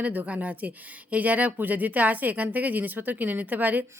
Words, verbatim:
দোকান আছে, এই যারা পুজো দিতে আসে এখান থেকে জিনিসপত্র কিনে নিতে পারে।